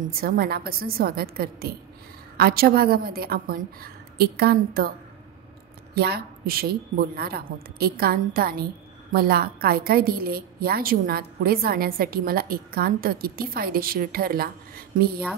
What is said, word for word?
तुमचं मनापासून स्वागत करते। आजच्या भागामध्ये आपण एकांत या विषयी बोलणार आहोत। एकांताने मला काय काय दिले, या जीवनात पुढे जाण्यासाठी मला एकांत किती फायदेशीर ठरला, मी या